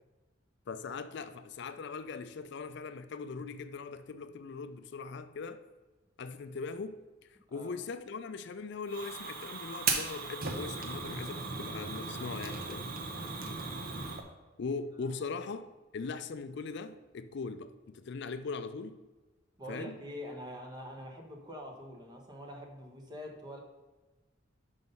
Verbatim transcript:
فساعات لا ساعات انا بلجأ للشات لو انا فعلا محتاجه ضروري جدا، اقعد اكتب له اكتب له رد بسرعه كده الفت انتباهه. اه. وفويسات لو انا مش هاممني قوي اللي هو يسمع الكلام دلوقتي، اللي انا بعت له فويس عن حضرتك عايز تبقى تسمعه يعني كده. و- وبصراحه اللي احسن من كل ده الكول بقى، انت ترن عليه كول على طول. بقول لك فاهم؟ ايه، انا انا انا بحب الكول على طول، انا اصلا ولا احب الفويسات ولا